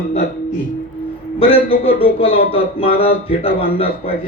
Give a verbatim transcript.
बरेच लोक डोकं लावतात, महाराज फेटा बांधलाच पाहिजे,